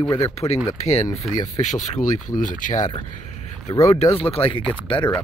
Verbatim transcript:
where they're putting the pin for the official Schoolie Palooza chatter. The road does look like it gets better up